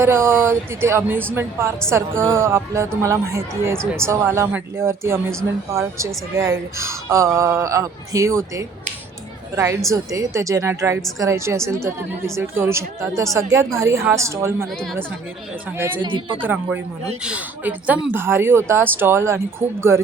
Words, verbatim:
तर तिथे अम्युजमेंट पार्कसारखं आपलं तुम्हाला माहिती आहे, उत्सव आला म्हटल्यावरती अम्युजमेंट पार्कचे सगळे हे होते, राईड्स होते. तर ज्यांना राईड्स करायचे असेल तर तुम्ही विजिट करू शकता. तर सगळ्यात भारी हा स्टॉल मला तुम्हाला सांगितलं सांगायचं आहे, दीपक रांगोळी म्हणून. एकदम भारी होता स्टॉल आणि खूप गर्दी